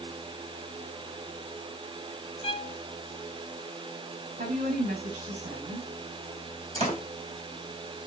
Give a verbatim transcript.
Have you any message to send?